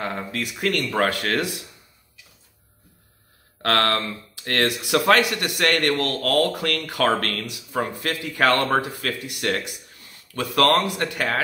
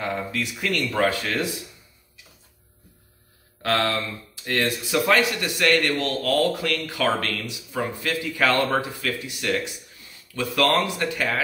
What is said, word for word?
uh, these cleaning brushes um, is, suffice it to say, they will all clean carbines from fifty caliber to fifty-six with thongs attached.